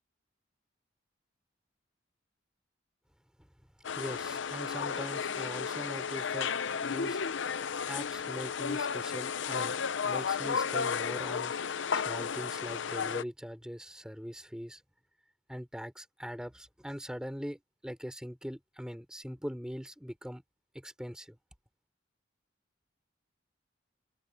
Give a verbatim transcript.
Yes, and sometimes I also notice that these apps make me special and makes me spend more on small things like delivery charges, service fees, and tax add ups, and suddenly like a single I mean simple meals become expensive.